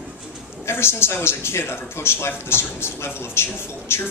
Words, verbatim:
Ever since I was a kid, I've approached life with a certain level of cheerful, cheerful